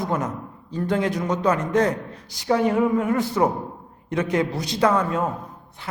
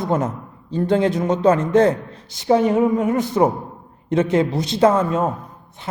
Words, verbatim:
주거나 인정해 주는 것도 아닌데 시간이 흐르면 흐를수록 이렇게 무시당하며